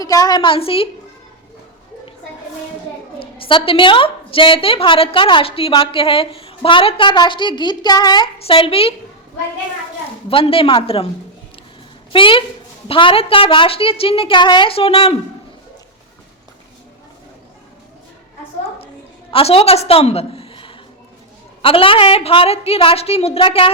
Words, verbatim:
क्या है मानसी? सत्यमेव जयते भारत का राष्ट्रीय वाक्य है। भारत का राष्ट्रीय गीत क्या है सेल्वी? वंदे मातरम। वंदे मातरम। फिर भारत का राष्ट्रीय चिन्ह क्या है सोनम? अशोक अशोक स्तंभ। अगला है भारत की राष्ट्रीय मुद्रा क्या है?